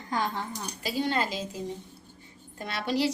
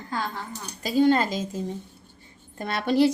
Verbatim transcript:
हां हां हां तर घेऊन आले होते मी. तर मग आपण हे